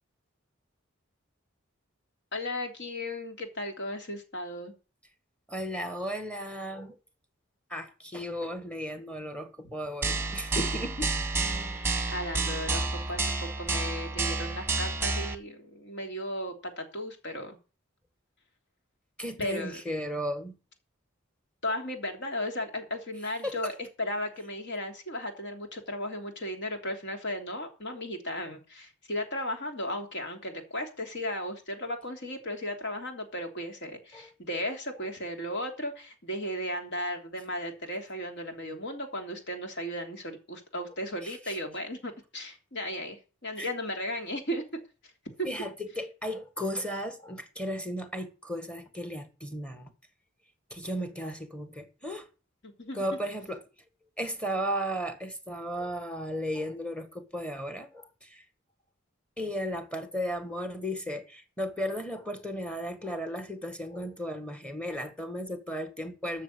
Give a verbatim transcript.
Hola, Kim, ¿qué tal? ¿Cómo has estado? Hola, hola. Aquí vos leyendo el horóscopo de hoy. Hablando de horóscopo, hace poco me leyeron las cartas y me dio patatús, pero, ¿Qué te pero dijeron? todas mis verdades, o sea, al, al final yo esperaba que me dijeran, sí, vas a tener mucho trabajo y mucho dinero, pero al final fue de, no, no, mijita, siga trabajando, aunque, aunque te cueste, siga, usted lo va a conseguir, pero siga trabajando, pero cuídese de eso, cuídese de lo otro, deje de andar de Madre Teresa ayudándole a medio mundo cuando usted no se ayuda ni sol- us- a usted solita, y yo, bueno, ya, ya, ya, ya no me regañe. Fíjate que hay cosas, quiero decir, no, hay cosas que le atinan, que yo me quedo así como que, ¡ah! Como por ejemplo, estaba, estaba leyendo el horóscopo de ahora y en la parte de amor dice, no pierdas la oportunidad de aclarar la situación con tu alma gemela, tómense todo el tiempo